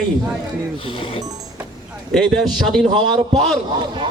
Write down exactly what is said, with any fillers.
এই দেশ স্বাধীন হওয়ার পর